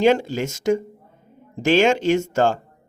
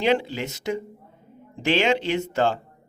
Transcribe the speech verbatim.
Union list, there is the